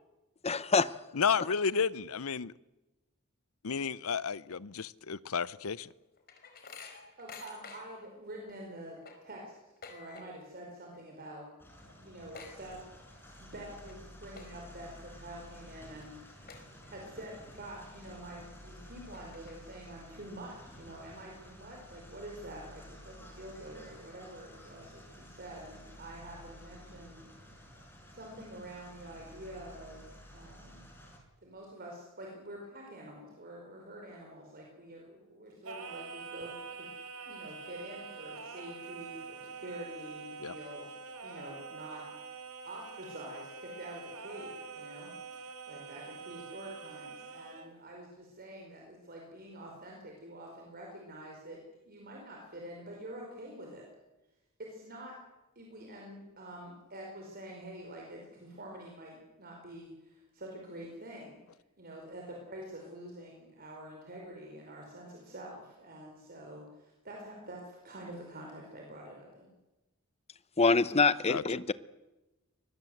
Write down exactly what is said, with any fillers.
No, I really didn't. I mean, meaning, I, I, just a clarification. Oh, I have written in the text, or I might have said something about, you know, Beth, Beth was bringing up that Patel came in and had said, gosh, you know, my people on there are saying I'm too much, you know, am I too much? Like, what is that? Like, it doesn't feel good or whatever. So he said, I haven't mentioned something around the idea of um, that most of us, like, we're pack animals, we're, we're herd animals, like, we are, we're sort of like, we go to, you know, get in for safety, for security, yeah. feel, you know, not ostracized, kicked out of the cage, you know, like back in prehistoric times. And I was just saying that it's like being authentic, you often recognize that you might not fit in, but you're okay with it. It's not, if we, and um, Ed was saying, hey, like, it, conformity might not be such a great thing, you know, at the price of losing our integrity and our sense of self. And so that's, that's kind of the context I brought it up in. Well, and it's not, it, it